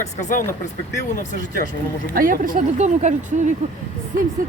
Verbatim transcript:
Так сказав на перспективу на все життя, що воно може бути. А я прийшла додому, кажу чоловіку, сімдесят